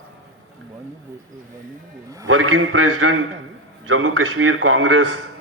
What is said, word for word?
working president Jammu Kashmir Congress